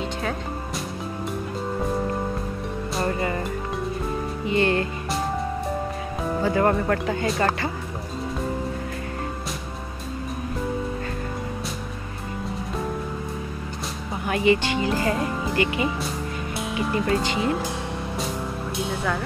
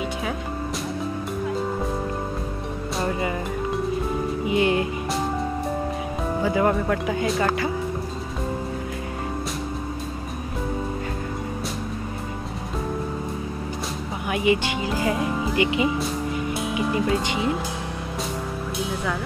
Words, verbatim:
है और ये भद्रवा में पड़ता है गाठा। वहाँ ये झील है, देखें कितनी बड़ी झील, ये नज़ारा।